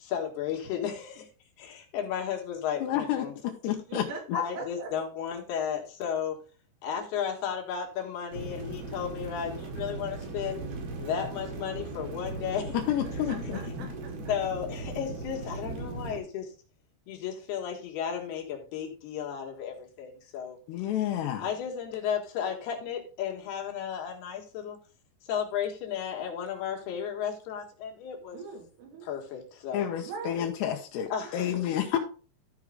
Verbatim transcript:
celebration. And my husband's like, I just don't want that. So after I thought about the money and he told me about, you really want to spend that much money for one day? So it's just, I don't know why, it's just, you just feel like you got to make a big deal out of everything. So yeah, I just ended up uh, cutting it and having a, a nice little celebration at, at one of our favorite restaurants, and it was mm-hmm. perfect. So. It was fantastic. Amen.